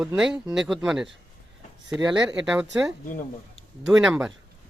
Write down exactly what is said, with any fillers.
খুদ নেই নিখুঁত মানের সিরিয়ালের এটা হচ্ছে দুই নম্বর দুই নাম্বার